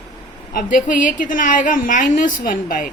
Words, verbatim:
अब देखो ये कितना आएगा, माइनस वन बाई